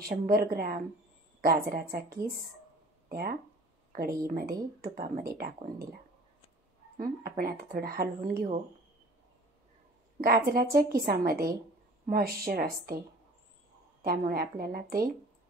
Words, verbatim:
शंभर ग्रॅम गाजराचा किस त्या कढईमध्ये तुपामध्ये टाकून दिला। आपण आता थोडं हलवून घेऊ। गाजराच्या किसामध्ये मॉइश्चर असते, त्यामुळे आपल्याला ते